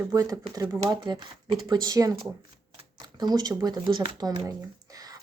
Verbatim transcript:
будете потребувати відпочинку, тому що будете дуже втомлені.